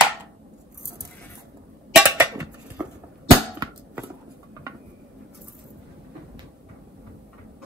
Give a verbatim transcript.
(no speech)